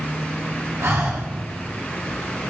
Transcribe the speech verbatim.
(no speech)